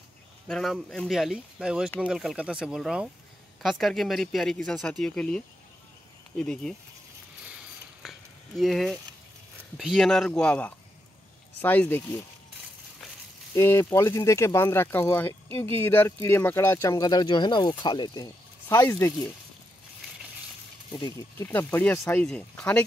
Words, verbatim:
मेरा नाम M D Ali, मैं वेस्ट बंगाल कलकत्ता से बोल रहा हूँ। खास करके मेरी प्यारी किसान साथियों के लिए ये देखिए, ये है V N R guava. Size देखिए, ये पॉलीथीन देके बांध रखा हुआ है क्योंकि इधर कीड़े मकड़ा चमगादड़ जो है ना वो खा लेते हैं। साइज़ देखिए, ये देखिए कितना बढ़िया साइज़ है। खाने